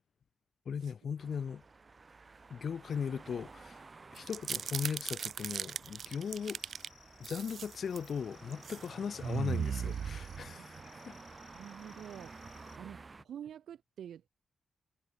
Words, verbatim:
これね、本当にあの、業界にいると、一言翻訳者と言っても、業、ジャンルが違うと全く話う合わないんですよ。ん。なるほど。あの、翻訳って言っ